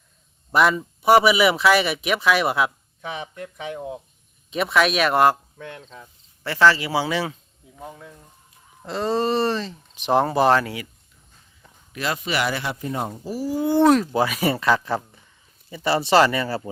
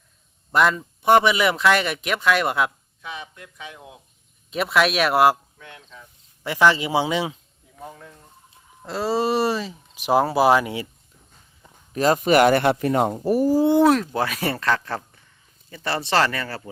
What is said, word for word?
บานพ่อเพิ่นเริ่มไข่ก็เก็บไข่บ่ครับครับเก็บไข่ออกเก็บไข่แยกออกแม่นครับไปฝากอีกหม่องนึงอีกหม่องนึงเอ้ยสองบ่อนี่เหลือเฟือเลยครับพี่น้องอุ้ยบ่อแห้งคักครับเป็นตอนซ่อนแห้งครับ